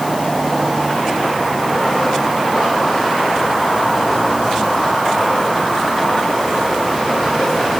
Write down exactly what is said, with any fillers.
(no speech)